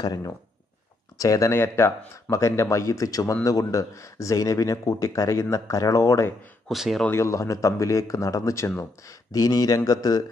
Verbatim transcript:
കരഞ്ഞു. ചേതനയറ്റ മകൻ്റെ മയ്യിത്ത് ചുമന്നുകൊണ്ട് സൈനബിനെ കൂട്ടി കരയുന്ന കരളോടെ ഹുസൈൻ റളിയല്ലാഹു അൻഹു തമ്പിലേക്ക് നടന്നു ചെന്നു. ദീനീ രംഗത്ത്